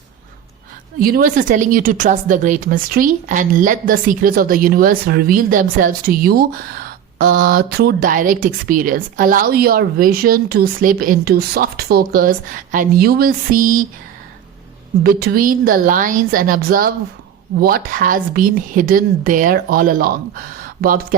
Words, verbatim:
The universe is telling you to trust the great mystery and let the secrets of the universe reveal themselves to you uh, through direct experience. Allow your vision to slip into soft focus and you will see between the lines and observe what has been hidden there all along. Bob's